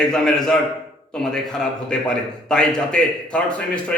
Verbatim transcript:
এক্সামের রেজাল্ট তোমাদের খারাপ হতে পারে। তাই যাতে থার্ড সেমিস্টার